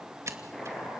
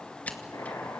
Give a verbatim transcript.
(no speech)